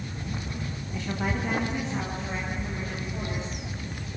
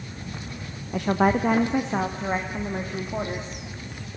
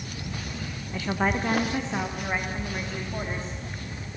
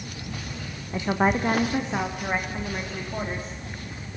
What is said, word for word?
I shall buy the gowns myself, direct from the merchant quarters.